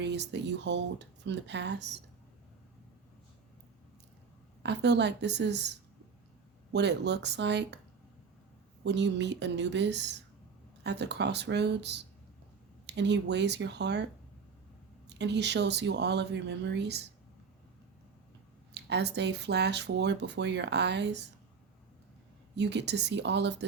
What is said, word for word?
that you hold from the past. I feel like this is what it looks like when you meet Anubis at the crossroads and he weighs your heart and he shows you all of your memories as they flash forward before your eyes. You get to see all of the